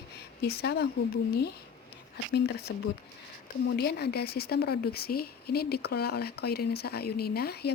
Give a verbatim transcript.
bisa menghubungi admin tersebut. Kemudian ada sistem produksi, ini dikelola oleh Koirinsa Ayunina yang